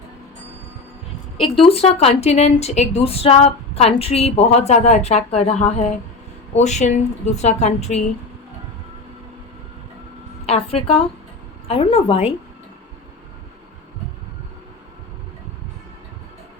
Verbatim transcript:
एक दूसरा कॉन्टिनेंट, एक दूसरा कंट्री बहुत ज़्यादा अट्रैक्ट कर रहा है। ओशन, दूसरा country, Africa, I don't know why.